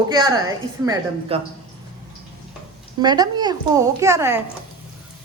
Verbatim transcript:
क्या रहा है इस मैडम का? मैडम ये हो क्या रहा है?